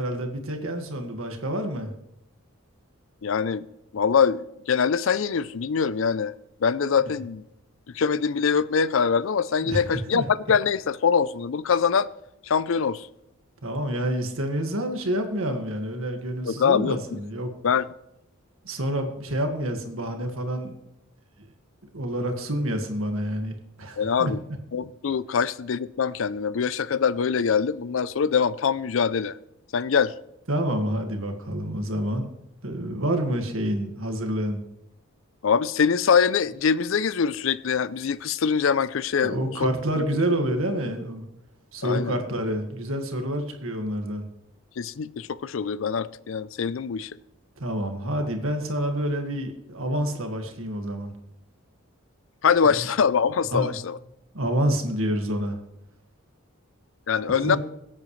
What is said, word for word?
Herhalde bir tek en sondu. Başka var mı? Yani vallahi genelde sen yeniyorsun. Bilmiyorum yani. Ben de zaten bükemediğim bileği öpmeye karar verdim ama sen yine kaç... Ya hadi gel neyse son olsun. Bunu kazanan şampiyon olsun. Tamam yani istemiyorsan şey yapmayalım yani. Öyle gönülsüz Yok abi yok. olmasın. Yok. Ben Sonra şey yapmayasın. Bahane falan olarak sunmayasın bana yani. ben abi korktu kaçtı dedirtmem kendime. Bu yaşa kadar böyle geldi. Bundan sonra devam. Tam mücadele. Sen gel. Tamam hadi bakalım o zaman. Ee, Var mı şeyin hazırlığın? Abi senin sayende cebimizde geziyoruz sürekli. Yani bizi kıstırınca hemen köşeye O sok. kartlar güzel oluyor değil mi? O soru Aynen. kartları. Güzel sorular çıkıyor onlardan. Kesinlikle çok hoş oluyor. Ben artık yani sevdim bu işi. Tamam hadi ben sana böyle bir avansla başlayayım o zaman. Hadi başla abi. Avansla A- başla. avans mı diyoruz ona? Yani önden Hazır